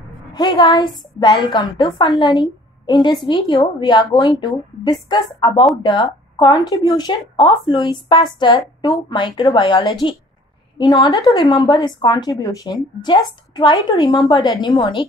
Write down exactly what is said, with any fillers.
Hey guys, welcome to Fun Learning. In this video, we are going to discuss about the contribution of Louis Pasteur to microbiology. In order to remember his contribution, just try to remember the mnemonic